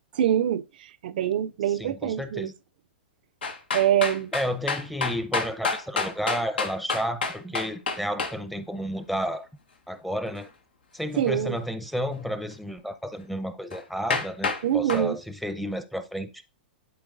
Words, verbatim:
Sim, é bem, bem Sim, com importante certeza. mesmo. É, É, eu tenho que pôr minha cabeça no lugar, relaxar, porque é algo que eu não tenho como mudar agora, né? Sempre prestando sim, atenção para ver se não está fazendo nenhuma coisa errada, né? Que possa uhum, se ferir mais para frente.